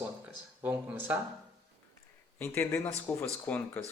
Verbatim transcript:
cônicas. Vamos começar? Entendendo as curvas cônicas